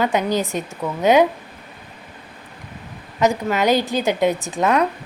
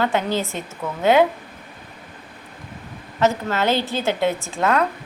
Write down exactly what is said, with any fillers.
தண்ணியை சேர்த்துக்கோங்க. அதுக்கு மேலே இட்லி தட்டை வச்சுக்கலாம்.